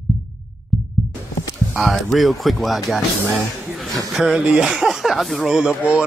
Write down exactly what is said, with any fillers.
All right, real quick while I got you, man. Currently, I just rolled up on